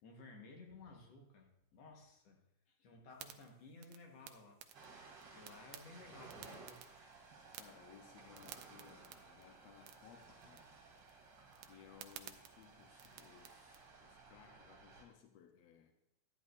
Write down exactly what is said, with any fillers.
Um vermelho e um azul, cara. Nossa, juntava as tampinhas e levava lá. E lá é bem legal. Cara, esse jogo aqui já tá na conta, cara. E é o Super, os carros da Super, é,